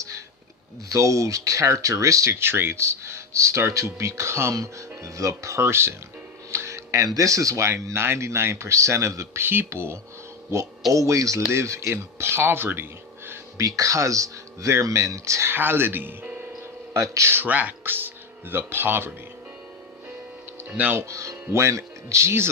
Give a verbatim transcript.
those characteristic traits start to become the person. And this is why ninety-nine percent of the people will always live in poverty, because their mentality attracts the poverty. Now, when Jesus